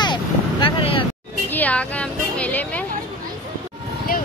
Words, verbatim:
ये आ गए हम लोग मेले में।